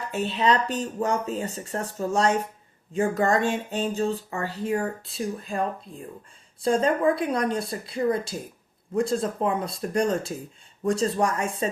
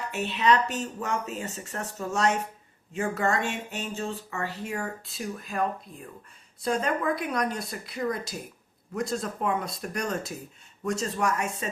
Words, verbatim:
a happy, wealthy, and successful life, your guardian angels are here to help you. So they're working on your security, which is a form of stability, which is why I said